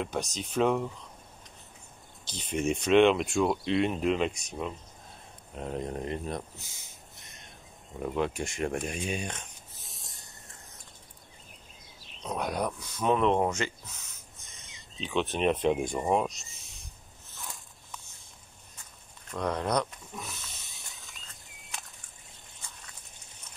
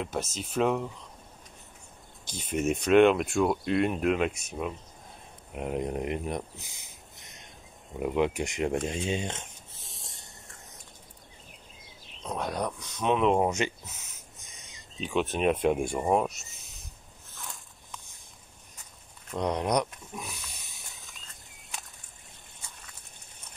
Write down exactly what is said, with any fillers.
Le passiflore qui fait des fleurs, mais toujours une, deux maximum. Voilà, il y en a une là. On la voit cachée là-bas derrière. Voilà, mon oranger qui continue à faire des oranges. Voilà.